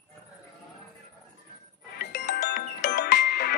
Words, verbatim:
(no speech)